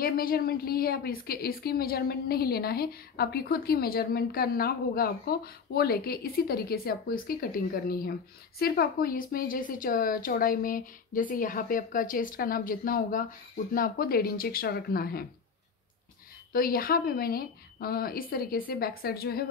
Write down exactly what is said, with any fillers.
ये मेजरमेंट ली है, अब इसके इसकी मेजरमेंट नहीं लेना है, आपकी खुद की मेजरमेंट का नाप होगा आपको, वो लेके इसी तरीके से आपको इसकी कटिंग करनी है। सिर्फ आपको इसमें जैसे चौड़ाई में जैसे यहाँ पे आपका चेस्ट का नाप जितना होगा उतना आपको डेढ़ इंच एक्स्ट्रा रखना है। तो यहाँ पे मैंने इस तरीके से बैक साइड जो है